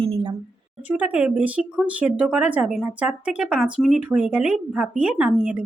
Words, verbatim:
নিলাম। কচুটাকে বেশিক্ষণ সেদ্ধ করা যাবে না, চার থেকে পাঁচ মিনিট হয়ে গেলেই ভাপিয়ে নামিয়ে দেব।